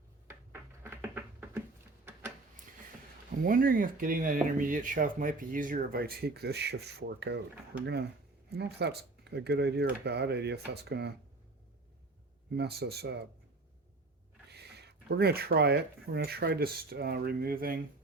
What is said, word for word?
I'm wondering if getting that intermediate shaft might be easier if I take this shift fork out. We're gonna, I don't know if that's a good idea or a bad idea, if that's gonna mess us up. We're gonna try it. We're gonna try just uh, removing